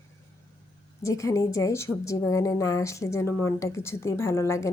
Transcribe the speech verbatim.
যেখানেই যাই সবজি বাগানে না আসলে যেন মনটা কিছুতেই ভালো লাগে না।